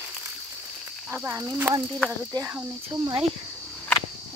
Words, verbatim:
अब हामी मन्दिरहरू देखाउने छौँ है।